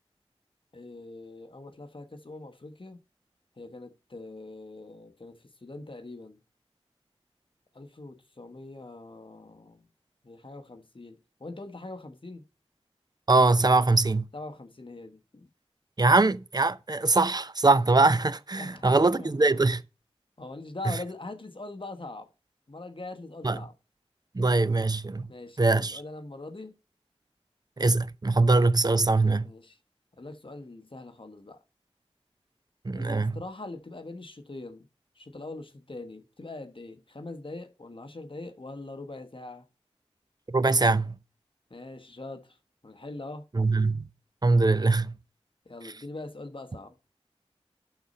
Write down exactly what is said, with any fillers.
آه، أول ما اتلعب فيها كأس أمم أفريقيا هي كانت آه، كانت في السودان تقريبا. ألف وتسعمية، هي حاجة وخمسين، هو أنت قلت حاجة وخمسين؟ اه سبعة وخمسين. سبعة وخمسين هي دي. يا عم يا عم صح صح طب. اغلطك ازاي طيب؟ اه ماليش دعوة، لازم هات لي سؤال بقى صعب. المرة الجاية هات لي سؤال طيب صعب. طيب ماشي. ماشي، أسأل سؤال تلاش. أنا المرة دي. اسأل، محضر لك سؤال صعب في دماغي. ماشي، أقول لك سؤال سهل خالص بقى. آه. الاستراحة اللي بتبقى بين الشوطين، الشوط الأول والشوط التاني، بتبقى قد إيه؟ خمس دقايق ولا عشر دقايق ولا ربع ساعة؟ ربع ساعة. ماشي شاطر، بنحل أهو. الحمد لله. الحمد لله. يلا اديني بقى سؤال بقى صعب.